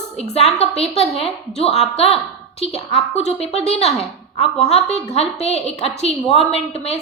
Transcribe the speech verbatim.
exam का paper है जो आपका, ठीक है, आपको जो पेपर देना है, आप वहाँ पे घर पे एक अच्छी इन्वायरमेंट में